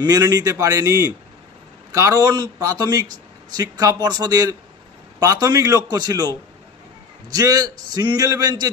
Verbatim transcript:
মেনে নিতে পারেনি। কারণ প্রাথমিক শিক্ষা পর্ষদের প্রাথমিক লক্ষ্য ছিল যে সিঙ্গেল বেঞ্চে